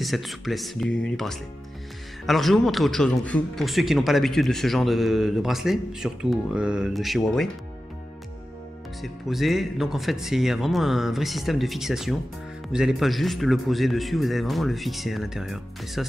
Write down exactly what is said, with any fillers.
cette souplesse du, du bracelet. Alors je vais vous montrer autre chose. Donc, pour ceux qui n'ont pas l'habitude de ce genre de, de bracelet, surtout euh, de chez Huawei, c'est posé. Donc en fait c'est vraiment un vrai système de fixation. Vous n'allez pas juste le poser dessus, vous allez vraiment le fixer à l'intérieur. Et ça